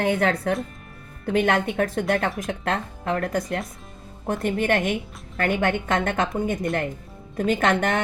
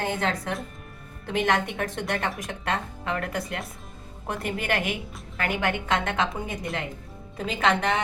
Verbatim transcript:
आहे जाडसर, तुम्ही लाल तिखटसुद्धा टाकू शकता आवडत असल्यास. कोथिंबीर आहे आणि बारीक कांदा कापून घेतलेला आहे. तुम्ही कांदा